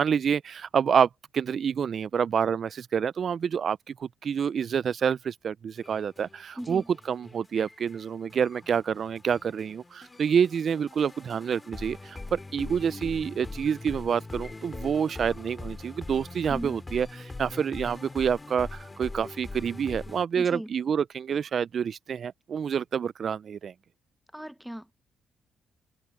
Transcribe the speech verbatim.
मान लीजिए अब आपके अंदर ईगो नहीं है, पर आप बार-बार मैसेज कर रहे हैं, तो वहाँ पे जो आपकी खुद की जो इज़्ज़त है, सेल्फ रिस्पेक्ट जिसे कहा जाता है, वो जी। खुद कम होती है आपकी नज़रों में कि यार मैं क्या कर रहा हूँ या क्या कर रही हूँ। तो ये चीज़ें बिल्कुल आपको ध्यान में रखनी चाहिए। पर ईगो जैसी अ, चीज़ की मैं बात करूँ, तो वो शायद नहीं होनी चाहिए क्योंकि दोस्ती जहाँ पे हुँ, होती है या फिर यहाँ पे कोई आपका कोई काफ़ी करीबी है, वहाँ पे अगर आप जी। ईगो रखेंगे तो शायद जो रिश्ते हैं, वो मुझे लगता है बरकरार नहीं रहेंगे। और क्या।